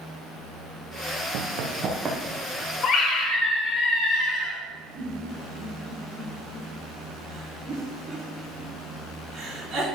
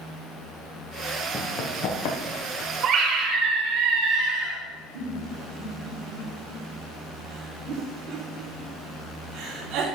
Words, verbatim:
(no speech)